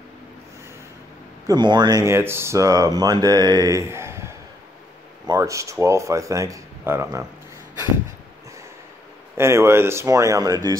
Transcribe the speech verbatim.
Good morning. It's uh, Monday, March twelfth, I think. I don't know. Anyway, this morning I'm going to do